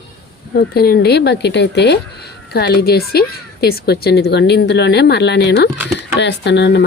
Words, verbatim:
ఓకేనండి, బకెట్ అయితే ఖాళీ చేసి తీసుకొచ్చాను. ఇదిగోండి ఇందులోనే మరలా నేను వేస్తాను అన్నమాట.